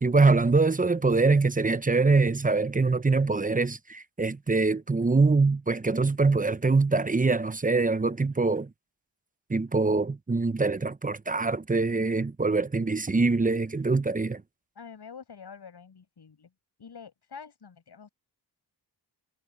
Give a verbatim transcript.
Y pues hablando de eso de poderes, que sería chévere saber que uno tiene poderes, este, tú, pues, ¿qué otro superpoder te gustaría? No sé, de algo tipo, tipo mm, teletransportarte, volverte invisible, ¿qué te gustaría? A mí me gustaría volverlo invisible. Y le, ¿sabes? No, mentira.